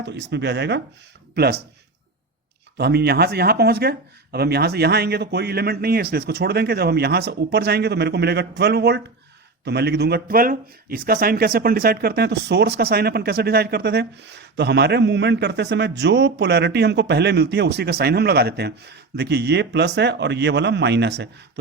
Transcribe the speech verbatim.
तो इसमें भी आ जाएगा प्लस। तो हम यहां से यहां पहुंच गए। अब हम यहां से यहां आएंगे तो कोई एलिमेंट नहीं है, इसलिए इसको छोड़ देंगे। जब हम यहां से ऊपर जाएंगे तो मेरे को मिलेगा ट्वेल्व वोल्ट, तो मैं लिख दूंगा ट्वेल्व। इसका साइन कैसे अपन डिसाइड करते हैं, तो सोर्स का साइन अपन कैसे डिसाइड करते थे, तो हमारे मूवमेंट करते समय जो पोलैरिटी हमको पहले मिलती है उसी का साइन हम लगा देते हैं। देखिए ये प्लस है और ये वाला माइनस है, तो